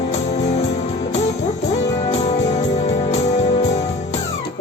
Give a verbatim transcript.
(no speech)